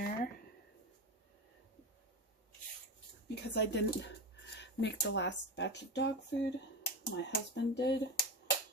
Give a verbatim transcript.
there because I didn't make the last batch of dog food. My husband did.